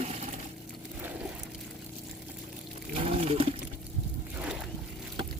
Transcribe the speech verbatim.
Hindi.